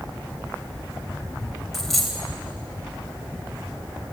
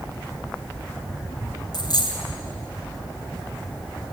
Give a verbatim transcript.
(no speech)